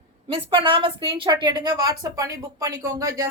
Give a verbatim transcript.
Miss பண்ணாம screenshot எடுங்க, WhatsApp பண்ணி புக் பண்ணிக்கோங்க.